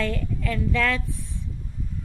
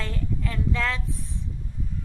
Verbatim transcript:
And that's